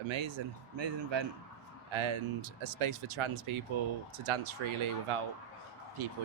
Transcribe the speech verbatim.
amazing, amazing event, and a space for trans people to dance freely without people